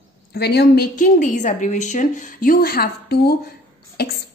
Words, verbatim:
when you're making these abbreviation, you have to explain